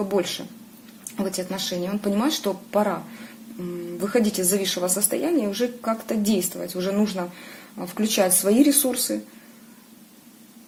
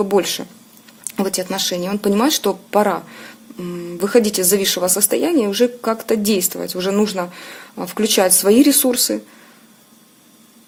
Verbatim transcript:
больше в эти отношения. Он понимает, что пора выходить из зависшего состояния и уже как-то действовать. Уже нужно включать свои ресурсы,